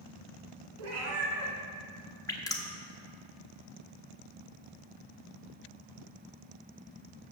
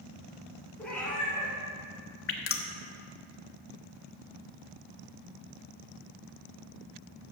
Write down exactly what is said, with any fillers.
(no speech)